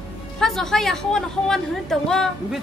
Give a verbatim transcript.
他说还要好呢好呢很懂哦。